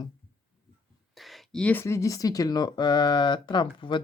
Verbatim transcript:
Если действительно э, Трамп вводить